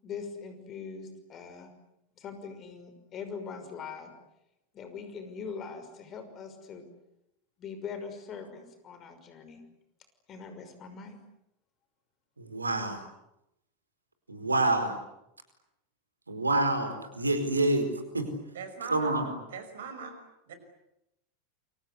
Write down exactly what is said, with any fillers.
this infused uh, something in everyone's life that we can utilize to help us to be better servants on our journey. And I rest my mic. Wow. Wow. Wow. Yeah, yeah. That's my mom. That's my mom.